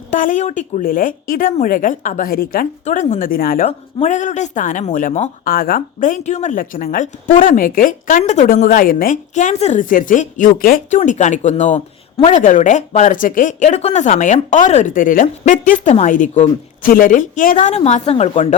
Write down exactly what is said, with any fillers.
തലയോട്ടിക്കുള്ളിലെ ഇടമുഴകൾ അപഹരിക്കാൻ തുടങ്ങുന്നതിനാലോ മുഴകളുടെ സ്ഥാനം മൂലമോ ആകാം ബ്രെയിൻ ട്യൂമർ ലക്ഷണങ്ങൾ പുറമേക്ക് കണ്ടു തുടങ്ങുക എന്ന് ക്യാൻസർ റിസർച്ച് യു കെ ചൂണ്ടിക്കാണിക്കുന്നു. മുഴകളുടെ വളർച്ചയ്ക്ക് എടുക്കുന്ന സമയം ഓരോരുത്തരിലും വ്യത്യസ്തമായിരിക്കും. ചിലരിൽ ഏതാനും മാസങ്ങൾ കൊണ്ടോ